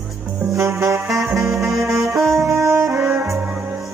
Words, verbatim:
(no speech)